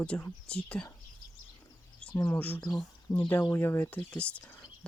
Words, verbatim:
Одягу діти. Не можу його ніде уявити. Якесь